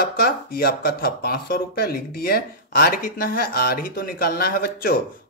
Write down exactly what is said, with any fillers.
आपका, ये आपका था पांच सौ रुपए, लिख दिए। आर कितना है, आर ही तो निकालना है बच्चों,